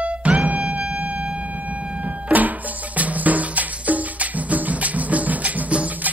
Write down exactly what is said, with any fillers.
(no speech)